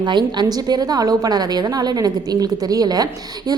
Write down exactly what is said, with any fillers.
ஐந்து அஞ்சு பேரை தான் அலோவ் பண்ணார். அது எதனாலன்னு எனக்கு எங்களுக்கு தெரியலை. இதில்